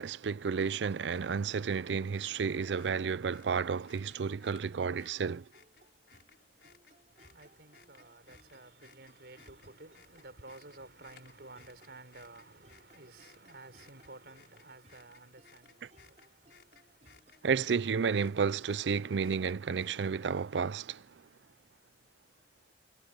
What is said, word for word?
Speculation and uncertainty in history is a valuable part of the historical record itself. I think uh, that's a brilliant way to put it. The process of trying to understand uh, is as important as the understanding. It's the human impulse to seek meaning and connection with our past.